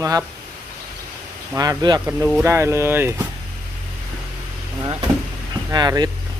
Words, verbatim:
นะครับมาเลือกกันดูได้เลยนะห้าลิตร